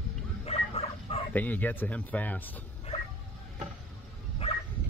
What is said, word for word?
They need to get to him fast.